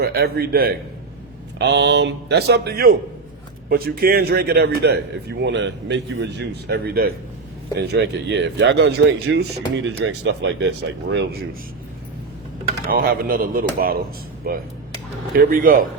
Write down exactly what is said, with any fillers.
every day. Um, that's up to you. But you can drink it every day if you want to make you a juice every day and drink it. Yeah, if y'all gonna drink juice, you need to drink stuff like this, like real juice. I don't have another little bottles, but here we go.